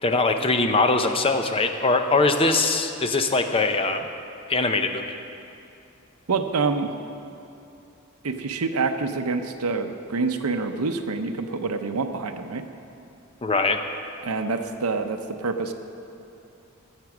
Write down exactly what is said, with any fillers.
they're not like three D models themselves, right? Or or is this is this like a uh, animated movie? Well, um, if you shoot actors against a green screen or a blue screen, you can put whatever you want behind them, right? Right. And that's the that's the purpose